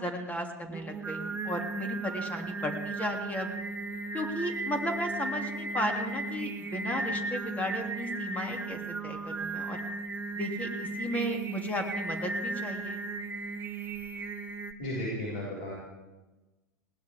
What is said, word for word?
नज़रअंदाज करने लग गई हूँ और मेरी परेशानी बढ़ती जा रही है अब। क्योंकि मतलब मैं समझ नहीं पा रही हूँ ना कि बिना रिश्ते बिगाड़े अपनी सीमाएँ कैसे तय करूँ मैं, और देखिए इसी में मुझे आपकी मदद भी चाहिए। जी देखिए, मैं बता